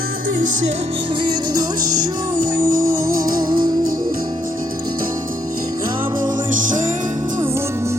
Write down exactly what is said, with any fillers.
Від дощу або лише